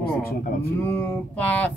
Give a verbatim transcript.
Non, pas